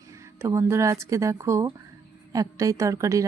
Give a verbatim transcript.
তো বন্ধুরা আজকে দেখো একটাই তরকারি